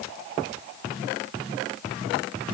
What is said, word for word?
(no speech)